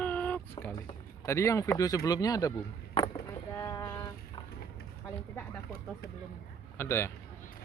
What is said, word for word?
sekali. Tadi yang video sebelumnya ada, Bu? Ada, paling tidak ada foto sebelumnya. Ada ya?